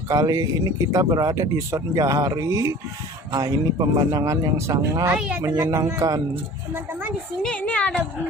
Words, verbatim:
Kali ini kita berada di Sound Jahari. Nah, ini pemandangan yang sangat ah, ya, menyenangkan. Teman-teman di sini ini ada